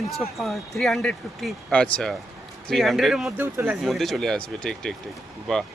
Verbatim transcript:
three hundred fifty আচ্ছা three hundred এর মধ্যেও চলে আসবে মধ্যে চলে আসবে ঠিক ঠিক ঠিক বাহ